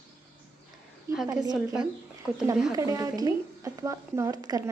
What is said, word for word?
ಹಾಗೆ ಸ್ವಲ್ಪ ಕೊತ್ತಂಬರಿ ಹಾಕ್ಕೊಂಡಿದ್ದೀನಿ. ಅಥವಾ ನಾರ್ತ್ ಕರ್ನಾಟಕ